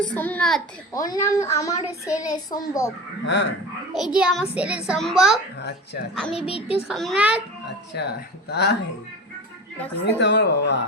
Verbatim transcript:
সোমনাথ, ওর নাম আমার ছেলে সম্ভব। হ্যাঁ, এই যে আমার ছেলে সম্ভব। আচ্ছা, আমি বিট্টু সোমনাথ। আচ্ছা, তাই তুমি তো আমার বাবা।